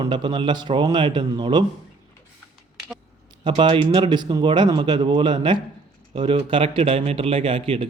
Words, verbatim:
ഉണ്ട്, അപ്പോൾ നല്ല സ്ട്രോങ് ആയിട്ട് നിന്നോളും. അപ്പോൾ ആ ഇന്നർ ഡിസ്കും കൂടെ നമുക്ക് അതുപോലെ തന്നെ ഒരു കറക്റ്റ് ഡയമീറ്ററിലേക്ക് ആക്കി എടുക്കാം.